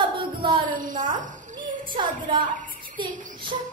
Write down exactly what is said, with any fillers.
Bıglarından bir çadıra tiktik.